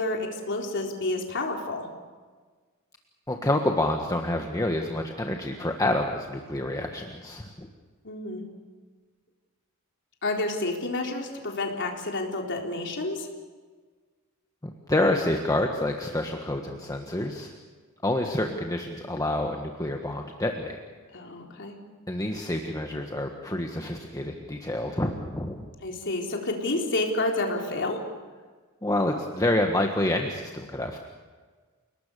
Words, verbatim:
nuclear explosives be as powerful? Well, chemical bonds don't have nearly as much energy per atom as nuclear reactions. Mhm. Are there safety measures to prevent accidental detonations? There are safeguards like special codes and sensors. Only certain conditions allow a nuclear bomb to detonate, Oh, okay. and these safety measures are pretty sophisticated and detailed. I see. So could these safeguards ever fail? While it's very unlikely any system could have